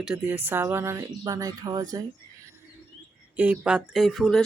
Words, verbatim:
এটা দিয়ে চা বানাই বানাই খাওয়া যায়। এই পাত এই ফুলের